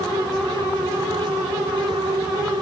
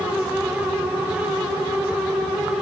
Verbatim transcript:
(no speech)